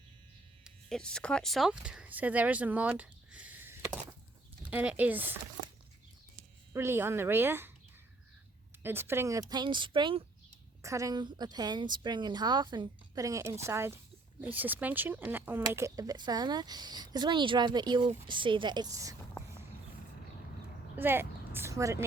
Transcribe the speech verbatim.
it's quite soft, so there is a mod, and it is really on the rear. It's putting the pen spring, cutting a pen spring in half and putting it inside the suspension, and that will make it a bit firmer, because when you drive it you'll see that it's that's what it needs.